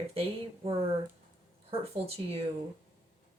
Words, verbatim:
if they were hurtful to you